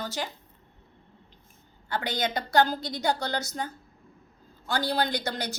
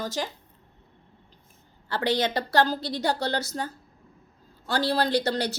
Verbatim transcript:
છે આપણે અહીંયા ટપકા મૂકી દીધા કલર્સના. અનઇવનલી તમને